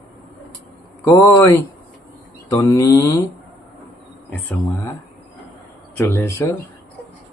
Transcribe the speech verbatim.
কই তন্নি, এসো মা, চলে এসো।